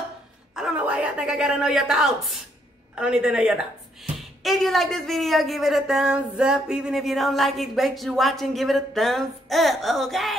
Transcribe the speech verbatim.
I don't know why y'all think I gotta know your thoughts. I don't need to know your thoughts. If you like this video, give it a thumbs up. Even if you don't like it, make sure you watch and give it a thumbs up, okay?